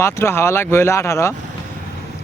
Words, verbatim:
মাত্র হাওয়া লাগবে হলো আঠারো।